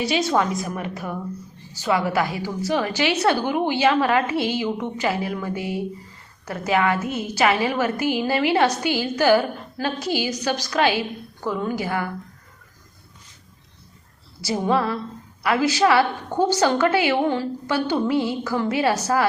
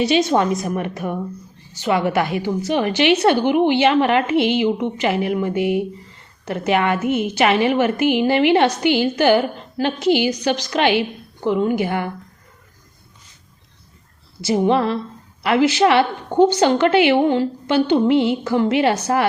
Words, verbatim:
जय स्वामी समर्थ. स्वागत आहे तुमचं जय सद्गुरू या मराठी यूट्यूब चॅनलमध्ये. तर त्याआधी चॅनलवरती नवीन असतील तर नक्की सबस्क्राईब करून घ्या. जेव्हा आयुष्यात खूप संकट येऊन पण तुम्ही खंबीर असाल